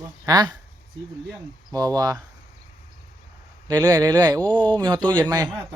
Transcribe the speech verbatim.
ฮะสีบุญเลี้ยงบ่บ่เรื่อยๆเรื่อยๆโอ้มีฮอตตู้เย็นไหม